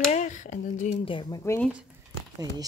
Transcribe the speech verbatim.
weg en dan doe je hem derde. Maar ik weet niet.